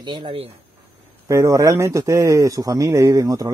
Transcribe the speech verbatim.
de la vida. Pero realmente usted, su familia vive en otro lado.